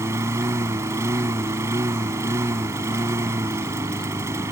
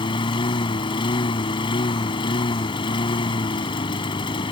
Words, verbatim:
(no speech)